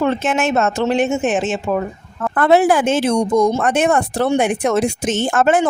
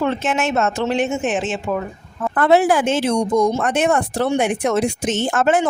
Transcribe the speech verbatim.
കുളിക്കാനായി ബാത്റൂമിലേക്ക് കയറിയപ്പോൾ അവളുടെ അതേ രൂപവും അതേ വസ്ത്രവും ധരിച്ച ഒരു സ്ത്രീ അവളെ